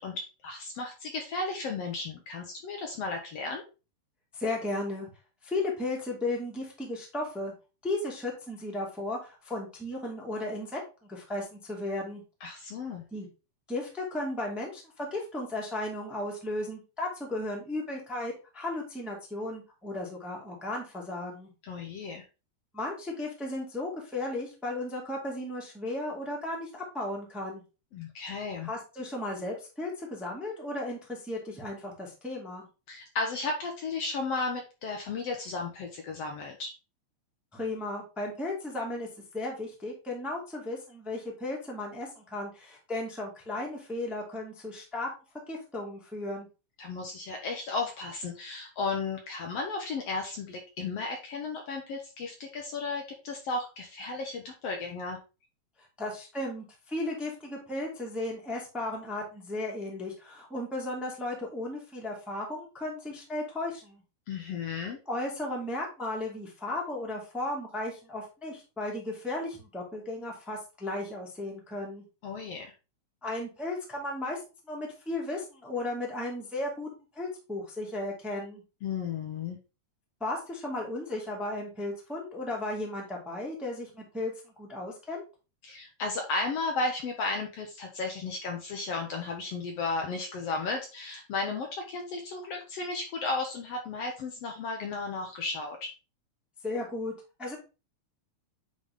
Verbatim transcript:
Und was macht sie gefährlich für Menschen? Kannst du mir das mal erklären? Sehr gerne. Viele Pilze bilden giftige Stoffe. Diese schützen sie davor, von Tieren oder Insekten gefressen zu werden. Ach so. Die Gifte können bei Menschen Vergiftungserscheinungen auslösen. Dazu gehören Übelkeit, Halluzinationen oder sogar Organversagen. Oh je. Manche Gifte sind so gefährlich, weil unser Körper sie nur schwer oder gar nicht abbauen kann. Okay. Hast du schon mal selbst Pilze gesammelt oder interessiert dich einfach das Thema? Also ich habe tatsächlich schon mal mit der Familie zusammen Pilze gesammelt. Prima. Beim Pilzesammeln ist es sehr wichtig, genau zu wissen, welche Pilze man essen kann, denn schon kleine Fehler können zu starken Vergiftungen führen. Da muss ich ja echt aufpassen. Und kann man auf den ersten Blick immer erkennen, ob ein Pilz giftig ist oder gibt es da auch gefährliche Doppelgänger? Das stimmt. Viele giftige Pilze sehen essbaren Arten sehr ähnlich und besonders Leute ohne viel Erfahrung können sich schnell täuschen. Mhm. Äußere Merkmale wie Farbe oder Form reichen oft nicht, weil die gefährlichen Doppelgänger fast gleich aussehen können. Oh je. Einen Pilz kann man meistens nur mit viel Wissen oder mit einem sehr guten Pilzbuch sicher erkennen. Mhm. Warst du schon mal unsicher bei einem Pilzfund oder war jemand dabei, der sich mit Pilzen gut auskennt? Also einmal war ich mir bei einem Pilz tatsächlich nicht ganz sicher und dann habe ich ihn lieber nicht gesammelt. Meine Mutter kennt sich zum Glück ziemlich gut aus und hat meistens nochmal genau nachgeschaut. Sehr gut. Es